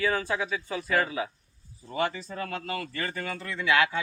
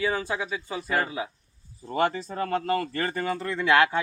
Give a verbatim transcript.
ಏನ್ ಅನ್ಸಾಕತ್ತೈತಿ ಸ್ವಲ್ಪ ಹೇಳ್ರಲ್ಲ. ಶುರುವಾತಿಗೆ ಸರ ಮತ್ ನಾವು ದೇಡ್ ತಿಂಗಳಂತರೂ ಇದನ್ನ ಯಾಕೆ